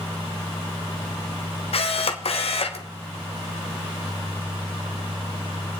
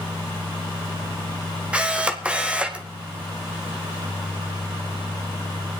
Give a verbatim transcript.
(no speech)